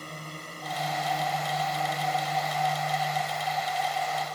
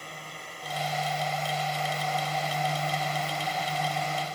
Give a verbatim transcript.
(no speech)